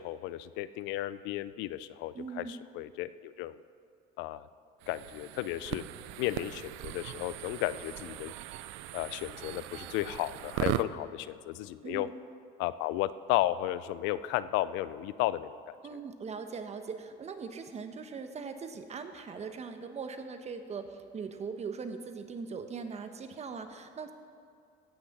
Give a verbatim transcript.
候，或者是订订 Airbnb 的时候，就开始会这有这种啊、感觉，特别是面临选择的时候，总感觉自己的呃选择呢不是最好的，还有更好的选择自己没有啊、把握到，或者说没有看到、没有留意到的那种感觉。嗯，了解了解。那你之前就是在自己安排的这样一个陌生的这个旅途，比如说你自己订酒店呐、机票啊，那